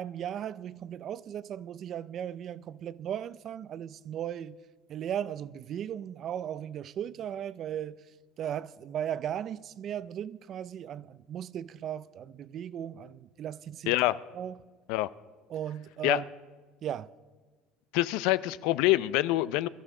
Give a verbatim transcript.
einem Jahr halt, wo ich komplett ausgesetzt habe, muss ich halt mehr oder weniger komplett neu anfangen, alles neu erlernen, also Bewegungen auch, auch wegen der Schulter halt, weil da hat, war ja gar nichts mehr drin quasi an, an Muskelkraft, an Bewegung, an Elastizität ja. auch. Ja. Und ähm, ja. ja. Das ist halt das Problem, wenn du, wenn du